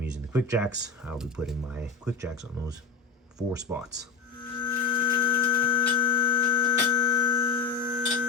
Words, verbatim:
I'm using the quick jacks. I'll be putting my quick jacks on those four spots.